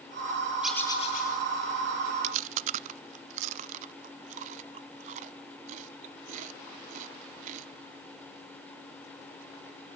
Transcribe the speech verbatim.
(no speech)